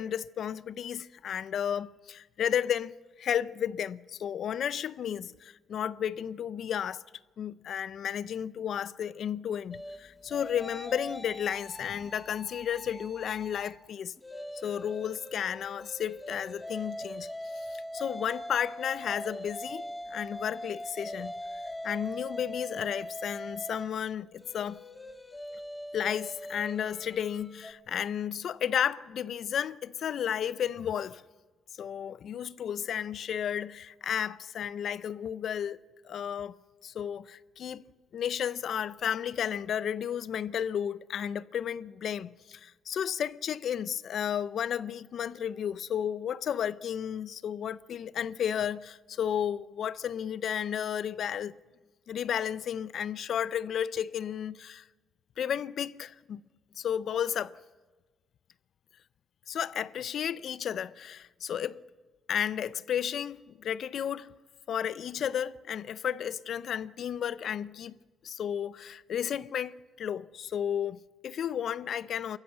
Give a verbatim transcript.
responsibilities and uh, rather than help with them. So ownership means not waiting to be asked mm, and managing to ask end to end. So remembering deadlines and uh, consider schedule and life phase. So roles can uh, shift as a thing change. So one partner has a busy and work la- session and new babies arrives and someone it's a lies and uh, studying and so adapt division it's a life involved. So use tools and shared apps and like a google uh, so keep nations or family calendar reduce mental load and prevent blame. So set check-ins uh, one a week month review. So what's a working, so what feel unfair, so what's a need and uh, rebal- rebalancing and short regular check-in prevent big so balls up. So appreciate each other. So if, and expressing gratitude for each other and effort strengthen teamwork and keep so resentment low. So if you want I can